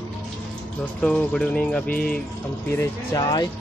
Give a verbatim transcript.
दोस्तों good evening. अभी हम पी रहे चाय।